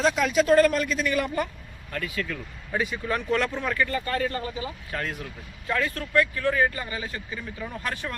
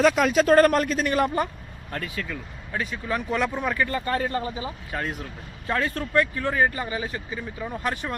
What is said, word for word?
आता कालच्या तोड्याला माल किती निघाला आपला? अडीचशे किलो अडीचशे किलो आणि कोल्हापूर मार्केटला काय रेट लागला त्याला? चाळीस रुपये चाळीस रुपये किलो रेट लागलेला शेतकरी मित्रांनो. हर्ष